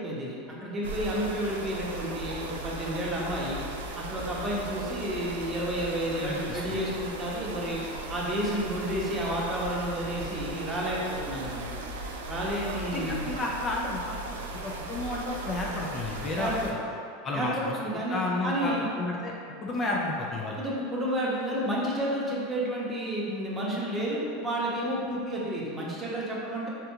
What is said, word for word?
వెళ్ళింది. అక్కడికి వెళ్ళిపోయి అమ్మాయి వెళ్ళిపోయినటువంటి ఒక పద్దెనిమిది ఏళ్ల అమ్మాయి అక్కడ ఒక అబ్బాయిని చూసి ఇరవై ఇరవై ఐదు ఏళ్ళు పెళ్లి చేసుకుంటున్నారు. మరి ఆ దేశం వదిలేసి ఆ వాతావరణం వదిలేసి రాలేకపోతున్నారు. రాలేని కుటుంబం అంటే అప్పుడు ఏర్పడుతుంది. వేరే కుటుంబం ఏర్పడిపోతుంది. కుటుంబం ఏర్పడుతుంది. మంచి చెడు చెప్పేటువంటి మనుషులు లేరు. వాళ్ళకేమో పూర్తిగా తెలియదు. మంచి చెడు చెప్పడం అంటే